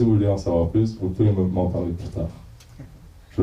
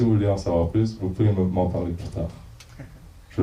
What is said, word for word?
Si vous voulez en savoir plus, vous pouvez m'en parler plus tard.